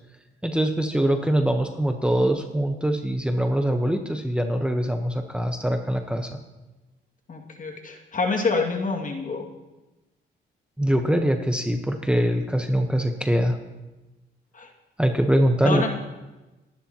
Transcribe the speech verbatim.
Entonces, pues yo creo que nos vamos como todos juntos y sembramos los arbolitos y ya nos regresamos acá a estar acá en la casa. Ok, ok. James se va el mismo domingo. Yo creería que sí, porque él casi nunca se queda. Hay que No, preguntarle. no.